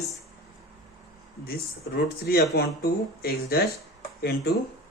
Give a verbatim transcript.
this root three upon two x dash into